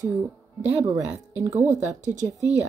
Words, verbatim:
to Daberath, and goeth up to Japhia,